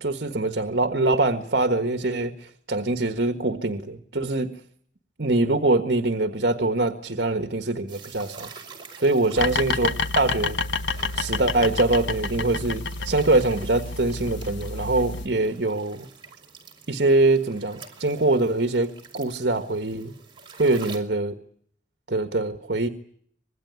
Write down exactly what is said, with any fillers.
就是怎么讲，老老板发的那些奖金其实就是固定的，就是你如果你领的比较多，那其他人一定是领的比较少。所以我相信说，大学时代交到的朋友一定会是相对来讲比较真心的朋友，然后也有一些怎么讲，经过的一些故事啊回忆，会有你们的的的回忆。